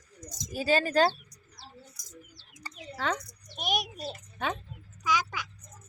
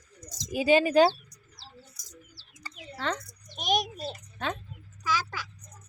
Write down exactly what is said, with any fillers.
ಇದೇನಿದೆ? ಹಾಂ ಹಾಂ